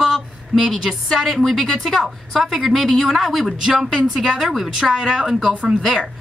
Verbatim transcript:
maybe just set it and we'd be good to go. So I figured maybe you and I, we would jump in together, we would try it out and go from there.